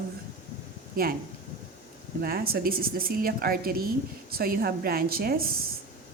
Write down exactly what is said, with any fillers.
Yan. Diba? So, this is the celiac artery. So, you have branches.